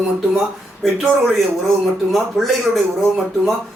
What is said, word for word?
மட்டுமா, பெற்றோர்களுடைய உறவு மட்டுமா, பிள்ளைகளுடைய உறவு மட்டுமா,